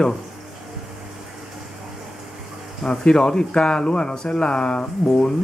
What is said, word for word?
và khi đó thì K lúc này nó sẽ là bốn